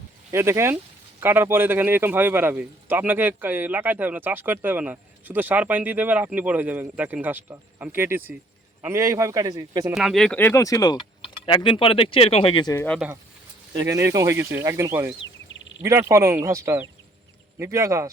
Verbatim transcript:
এ দেখেন কাটার পরে দেখেন এরকমভাবে বাড়াবে। তো আপনাকে লাগাইতে হবে না, চাষ করতে হবে না, শুধু সার পানি দিয়ে দেবে আর আপনি বড় হয়ে যাবেন। দেখেন ঘাসটা আমি কেটেছি, আমি এইভাবে কাটেছি পেছনে, আমি এরকম ছিল, একদিন পরে দেখছি এরকম হয়ে গেছে। আর দেখা এখানে এরকম হয়ে গেছে একদিন পরে, বিরাট ফলন ঘাসটা, নিপিয়া ঘাস।